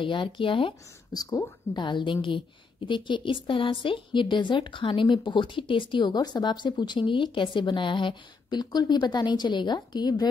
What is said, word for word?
तैयार किया है उसको डाल देंगे। ये देखिए इस तरह से ये डेजर्ट खाने में बहुत ही टेस्टी होगा और सब आपसे पूछेंगे ये कैसे बनाया है, बिल्कुल भी पता नहीं चलेगा कि ये ब्रेड